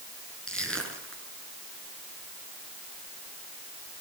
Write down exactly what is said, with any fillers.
(no speech)